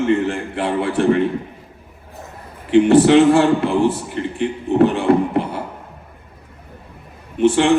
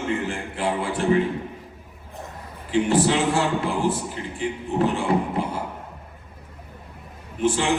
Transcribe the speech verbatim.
लिहिलंय गारवाच्या वेळी की मुसळधार पाऊस खिडकीत उभं राहून पहा. मुसळधार